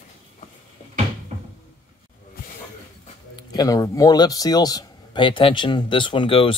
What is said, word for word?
Again, there were more lip seals. Pay attention. This one goes